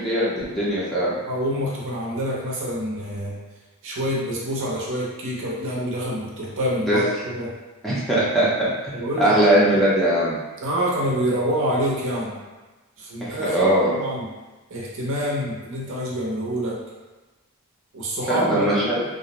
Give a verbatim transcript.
هي الدنيا فعلا. او امك تكون عامله لك مثلا آه، شويه بسبوسه على شويه كيكه وتلاقي ابوك داخل بالتورتايه من بره كده. بقول لك احلى عيد ميلاد يا عم. اه كانوا بيروقوا عليك يعني. في الاخر اه. طبعا اهتمام اللي انت عايزه بيعمله لك، والصحاب فعلا مشهد.